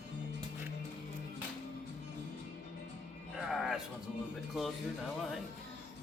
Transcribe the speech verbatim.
Ah, this one's a little bit closer now, I think.